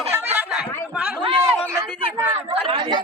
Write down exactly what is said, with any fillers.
દીદી